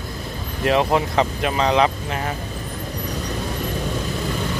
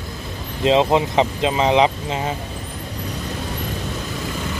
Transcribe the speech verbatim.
เดี๋ยวคนขับจะมารับนะฮะ